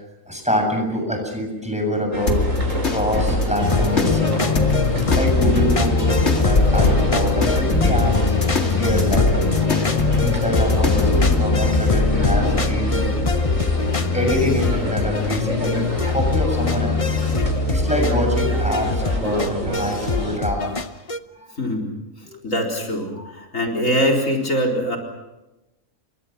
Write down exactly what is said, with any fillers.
starting to achieve clever about cross platform like Google Maps track their better instead of editing it better basically copy of someone else. It's like watching ads for national drama. Hmm, that's true. And A I featured